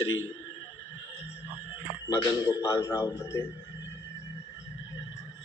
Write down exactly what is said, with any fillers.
श्री मदन गोपाल राव मते